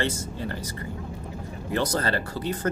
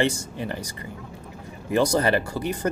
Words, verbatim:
ice and ice cream. We also had a cookie for